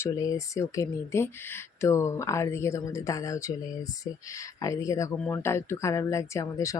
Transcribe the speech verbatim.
চলে এসছে ওকে নিতে। তো আর এদিকে তোমাদের দাদাও চলে এসছে। আর এদিকে দেখো মনটাও একটু খারাপ লাগছে আমাদের সব